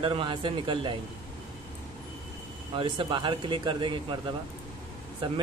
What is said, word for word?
अंदर वहाँ से निकल जाएंगी। और इसे बाहर क्लिक कर देंगे एक मरतबा।